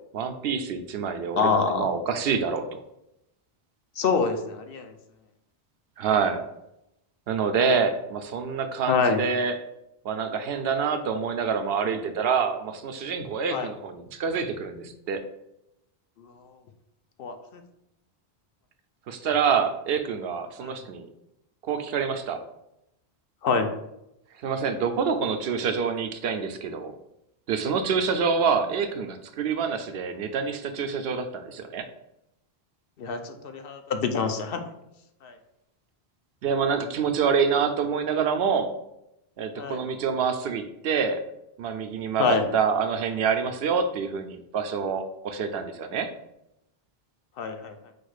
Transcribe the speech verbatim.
ワンピースいちまいで終えるのはまあおかしいだろうと。そうですね、ありえないですね。はい。なので、まあ、そんな感じで、はい、まあ、なんか変だなと思いながらも歩いてたら、まあ、その主人公 A 君の方に近づいてくるんですって。はい、そしたら A 君がその人にこう聞かれました。はい。すいません、どこどこの駐車場に行きたいんですけど、で、その駐車場は A 君が作り話でネタにした駐車場だったんですよね。いや、ちょっと鳥肌立ってきました。はい。で、まあなんか気持ち悪いなと思いながらも、えっと、はい、この道をまっすぐ行って、まあ右に曲がったあの辺にありますよっていうふうに場所を教えたんですよね。はいはいはい。